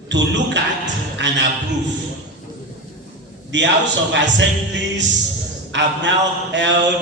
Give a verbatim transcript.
to look at and approve. The House of Assemblies have now held